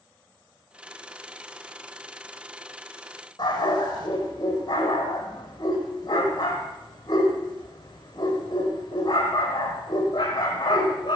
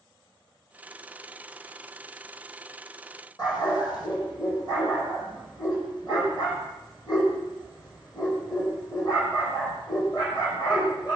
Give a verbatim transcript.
(no speech)